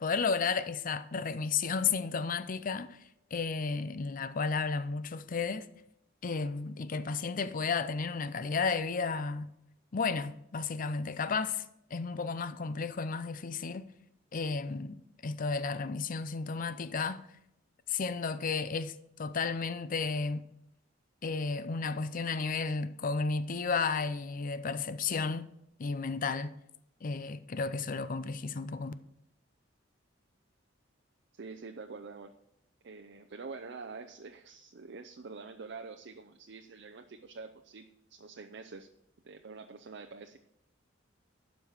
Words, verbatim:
poder lograr esa remisión sintomática, eh, en la cual hablan mucho ustedes, eh, y que el paciente pueda tener una calidad de vida buena, básicamente. Capaz es un poco más complejo y más difícil eh, esto de la remisión sintomática, siendo que es totalmente eh, una cuestión a nivel cognitiva y de percepción y mental. Eh, creo que eso lo complejiza un poco. Sí, sí, tal cual, tal cual. Eh, pero bueno, nada, es, es, es un tratamiento largo, sí, como decís, el diagnóstico ya de por sí son seis meses de- para una persona que padece